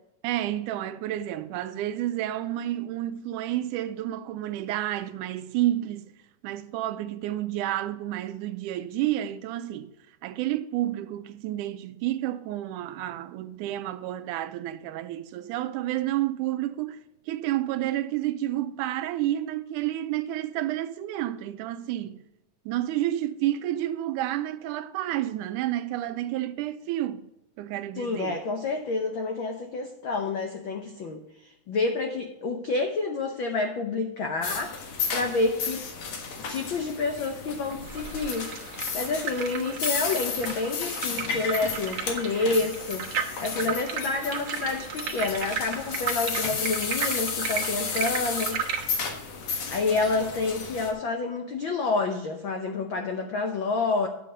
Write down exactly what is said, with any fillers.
É, então, aí, por exemplo, às vezes é uma, um influencer de uma comunidade mais simples, mais pobre, que tem um diálogo mais do dia a dia. Então, assim, aquele público que se identifica com a, a- o tema abordado naquela rede social, talvez não é um público que tem um poder aquisitivo para ir naquele, naquele estabelecimento. Então, assim, não se justifica divulgar naquela página, né? Naquela, naquele perfil, eu quero Sim, é, dizer. com certeza também tem essa questão, né? Você tem que sim ver para que o que que você vai publicar para ver que tipos de pessoas que vão te seguir. Mas assim, no início realmente é bem difícil, né? Assim, no começo. Assim, na minha cidade é uma cidade pequena, né? Acaba tendo algumas meninas que estão tentando. Aí elas têm que, elas fazem muito de loja, fazem propaganda para as lojas.